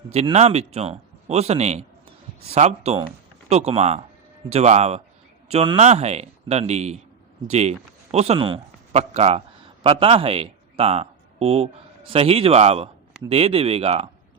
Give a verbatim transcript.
ਜਿਨ੍ਹਾਂ ਵਿੱਚੋਂ ਉਸ ਨੇ ਸਭ ਤੋਂ ਢੁਕਵਾਂ ਜਵਾਬ ਚੁਣਨਾ ਹੈ ਡੰਡੀ। ਜੇ ਉਸ ਨੂੰ ਪੱਕਾ ਪਤਾ ਹੈ ਤਾਂ ਉਹ ਸਹੀ ਜਵਾਬ ਦੇ ਦੇਵੇਗਾ।